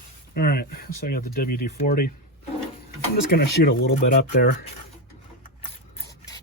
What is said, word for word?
All right, so I got the W D forty. I'm just gonna shoot a little bit up there.